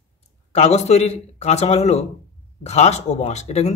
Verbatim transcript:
কাগজ তৈরির কাঁচামাল হলো ঘাস ও বাঁশ। এটা কিন্তু